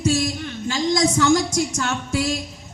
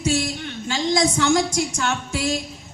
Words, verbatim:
நல்ல சமைச்சு சாப்பிட்டு